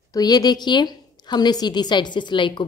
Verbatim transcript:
तो ये देखिए हमने सीधी साइड से सिलाई को